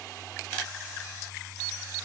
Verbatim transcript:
(no speech)